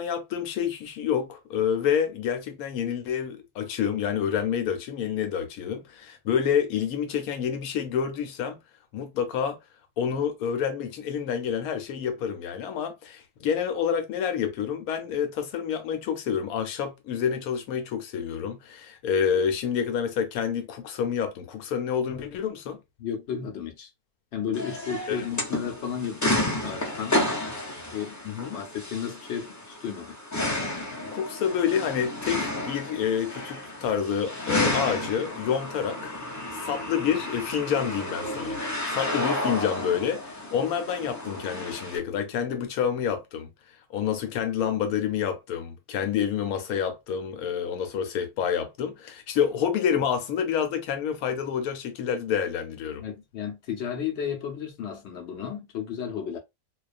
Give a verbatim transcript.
yaptığım şey yok. Ee, ve gerçekten yeniliğe açığım. Yani öğrenmeye de açığım, yeniliğe de açığım. Böyle ilgimi çeken yeni bir şey gördüysem mutlaka onu öğrenmek için elimden gelen her şeyi yaparım yani. Ama genel olarak neler yapıyorum? Ben e, tasarım yapmayı çok seviyorum. Ahşap üzerine çalışmayı çok seviyorum. Ee, şimdiye kadar mesela kendi kuksamı yaptım. Kuksanın ne olduğunu biliyor musun? Yok, duymadım hiç. Yani böyle üç boyutlu Evet. nesneler falan yapıyorum. Ağaçtan. Bu Hı hı. bahsettiğin nasıl bir şey hiç duymadım. Kuksa böyle hani tek bir e, kütük tarzı e, ağacı yontarak saplı bir e, fincan diyeyim ben sana. Saplı bir fincan böyle. Onlardan yaptım kendime şimdiye kadar. Kendi bıçağımı yaptım. Ondan sonra kendi lambaderimi yaptım. Kendi evime masa yaptım. E, ondan sonra sehpa yaptım. İşte hobilerimi aslında biraz da kendime faydalı olacak şekillerde değerlendiriyorum. Evet, yani ticari de yapabilirsin aslında bunu. Çok güzel hobiler.